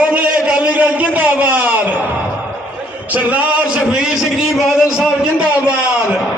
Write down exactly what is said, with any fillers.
ਅਕਾਲੀਗੜ੍ਹ ਜਿੰਦਾਬਾਦ। ਸਰਦਾਰ ਸੁਖਬੀਰ ਸਿੰਘ ਜੀ ਬਾਦਲ ਸਾਹਿਬ ਜਿੰਦਾਬਾਦ।